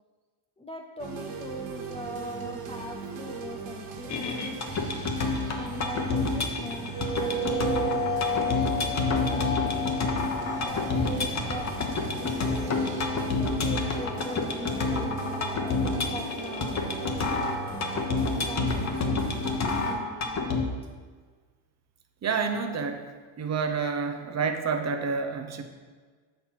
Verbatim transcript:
that tomatoes uh, have flavors and sweetness, and that the different taste of the flavor in the background Yeah, I know that you are uh, right for that uh, abs-